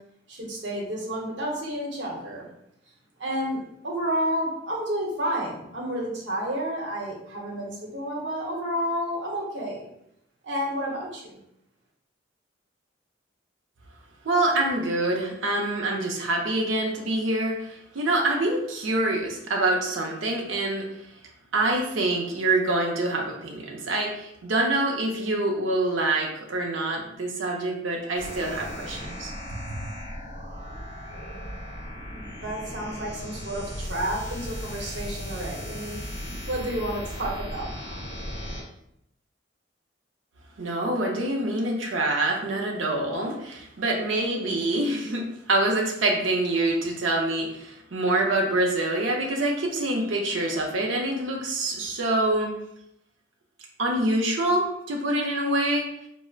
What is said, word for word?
should stay this long without seeing each other. And overall, I'm doing fine. I'm really tired. I haven't been sleeping well, but overall, I'm okay. And what about you? Well, I'm good. Um, I'm just happy again to be here. You know, I've been curious about something, and I think you're going to have opinions. I don't know if you will like or not this subject, but I still have questions. That sounds like some sort of trap into a conversation already. What do you want to talk about? No, what do you mean a trap? Not at all. But maybe I was expecting you to tell me more about Brasilia because I keep seeing pictures of it and it looks so unusual to put it in a way.